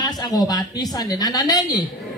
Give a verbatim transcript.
Ako baptisan din. Nananenyi.